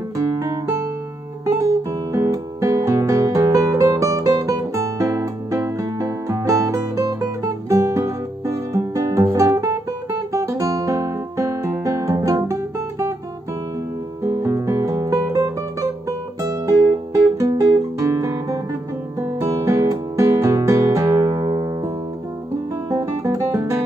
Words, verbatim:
(no speech)